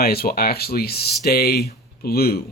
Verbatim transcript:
eyes will actually stay blue.